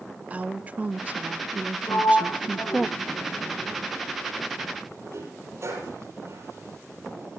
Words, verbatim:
Our transfer location complete.